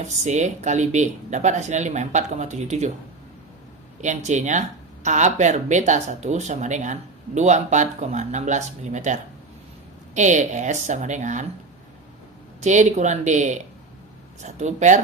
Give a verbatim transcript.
F C kali B. Dapat hasilnya lima puluh empat koma tujuh tujuh. Yang C-nya A per beta satu sama dengan dua puluh empat koma satu enam milimeter. E S sama dengan C dikurang D satu per